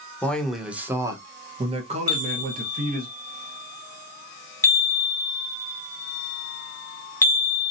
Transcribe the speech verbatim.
Finally, I saw it. When that colored man went to feed his